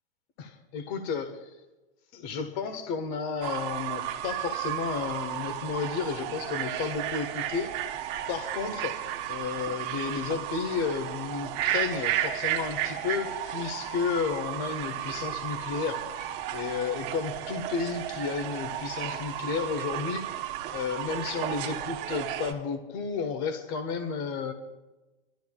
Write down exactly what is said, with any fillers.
Écoute, euh, je pense qu'on a, on n'a pas forcément un, notre mot à dire et je pense qu'on n'est pas beaucoup écouté. Par contre, euh, les, les autres pays euh, nous craignent forcément un petit peu puisqu'on a une puissance nucléaire. Et, euh, et comme tout pays qui a une puissance nucléaire aujourd'hui, euh, même si on les écoute pas beaucoup, on reste quand même euh,